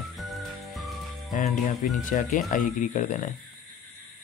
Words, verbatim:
And यहाँ पे नीचे आके आई एग्री कर देना है।